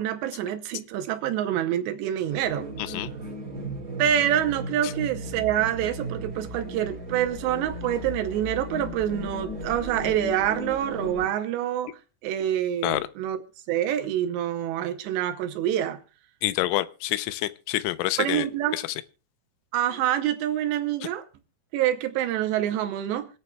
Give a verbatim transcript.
Una persona exitosa, pues, normalmente tiene dinero. Ujú. Pero no creo que sea de eso, porque, pues, cualquier persona puede tener dinero, pero, pues, no, o sea, heredarlo, robarlo, eh, Claro. no sé, y no ha hecho nada con su vida. Y tal cual. Sí, sí, sí. Sí, me parece Por que ejemplo es así. ajá, yo tengo una amiga que qué pena, nos alejamos, ¿no?